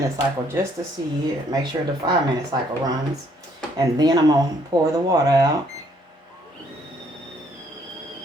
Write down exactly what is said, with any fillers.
minute cycle just to see it. Make sure the five minute cycle runs. And then I'm going to pour the water out.